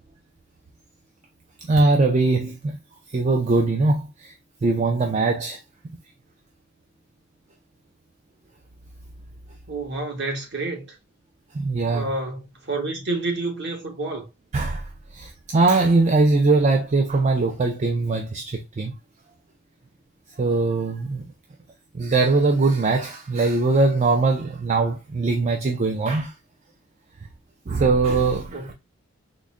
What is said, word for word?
Uh, Ravi, we were good, you know. We won the match. Oh, wow, that's great. Yeah. Uh, for which team did you play football? Uh, in, as usual, I play for my local team, my district team. So that was a good match. Like it was a normal now league match is going on. So Oh,